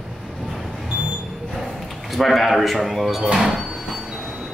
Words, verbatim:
Because my battery's running low as well.